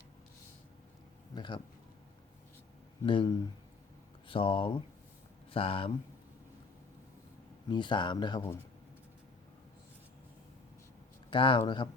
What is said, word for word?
นะครับหนึ่งสองสามมีสามนะครับผมเก้านะครับ